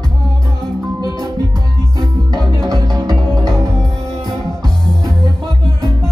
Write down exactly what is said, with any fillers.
(no speech)